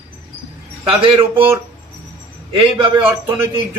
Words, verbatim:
তাদের উপর এইভাবে অর্থনৈতিক